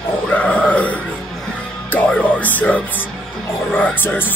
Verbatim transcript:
Hold ahead! Gyro ships are access